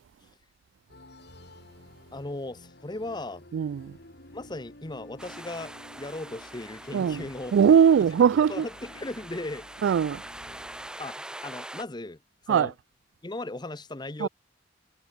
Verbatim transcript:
あの、それは、うん。まさに今私がやろうとしている研うん。究のおお。軸に関わってくるんで、うん。あ、あの、まず、そはい。の、今までお話しした内容